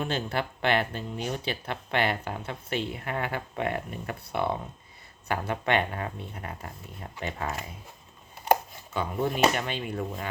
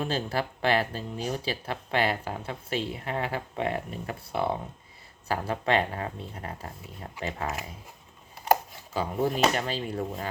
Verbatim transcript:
หนึ่งทับแปด หนึ่งนิ้ว เจ็ดทับแปด สามทับสี่ ห้าทับแปด หนึ่งทับสอง สามทับแปดนะครับมีขนาดตามนี้ครับปลายพายกล่องรุ่นนี้จะไม่มีรูนะ